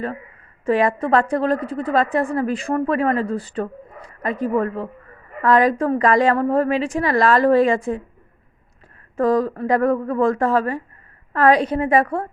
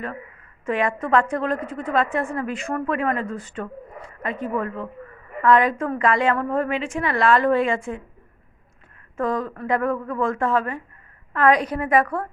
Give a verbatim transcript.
তো এত বাচ্চাগুলো, কিছু কিছু বাচ্চা আছে না ভীষণ পরিমাণে দুষ্ট, আর কি বলবো। আর একদম গালে এমনভাবে মেরেছে না, লাল হয়ে গেছে। তো ড্রাইভার কাকুকে বলতে হবে। আর এখানে দেখো